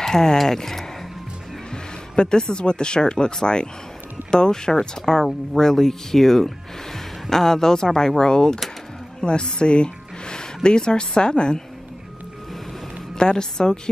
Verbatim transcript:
tag. But this is what the shirt looks like. Those shirts are really cute. Uh, those are by Rogue. Let's see. These are seven. That is so cute.